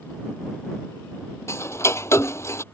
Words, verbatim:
(no speech)